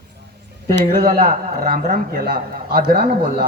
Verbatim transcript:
ते इंग्रजाला रामराम केला, आदरानं बोलला.